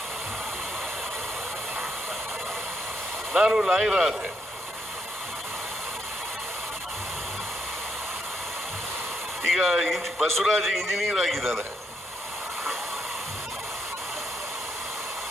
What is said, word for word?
ನಾನು ಲಾಯರಾದೆ. ಈಗ ಬಸವರಾಜ್ ಇಂಜಿನಿಯರ್ ಆಗಿದ್ದಾನೆ.